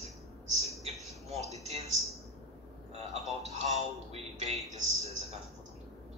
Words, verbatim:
give more details uh, about how we pay this uh, zakat al-fitr.